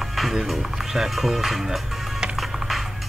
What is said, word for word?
little circles and the